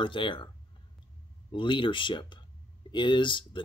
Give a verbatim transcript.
there. Leadership is the